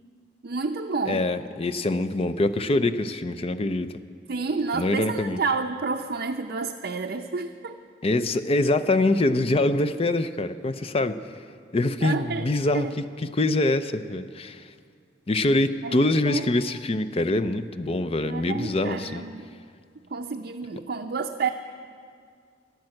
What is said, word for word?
Muito bom. É, esse é muito bom. Pior que eu chorei com esse filme, você não acredita. Sim, nossa, Não pensa no ironicamente. diálogo profundo entre duas pedras. Ex exatamente, é do Diálogo das Pedras, cara. Como é que você sabe? Eu fiquei Não bizarro. acredito. Que, que coisa é essa, velho? Eu chorei todas as vezes que eu vi esse filme, cara. Ele é muito bom, velho. É meio É, bizarro, assim. cara. Consegui com duas pedras.